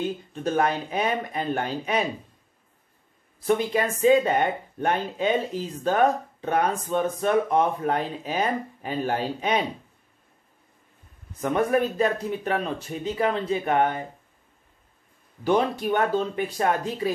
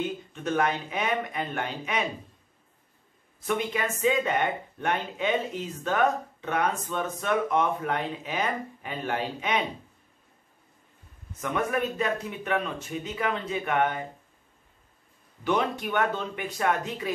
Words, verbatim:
to the line M and line N. So we can say that line L is the transversal of line M and line N. समजलं विद्यार्थी मित्रांनो, छेदिका म्हणजे काय? दोन किंवा दोन पेक्षा अधिक